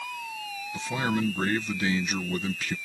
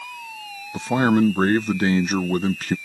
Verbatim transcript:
The firemen braved the danger with impunity.